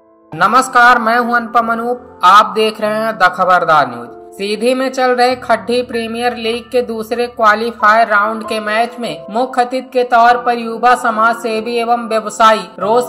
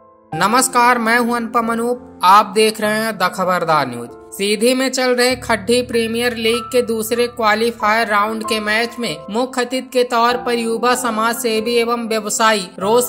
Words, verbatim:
नमस्कार, मैं हूं अनुपम अनूप। आप देख रहे हैं द खबरदार न्यूज। सीधी में चल रहे खड्डी प्रीमियर लीग के दूसरे क्वालिफायर राउंड के मैच में मुख्य अतिथि के तौर पर युवा समाज सेवी एवं व्यवसायी रोज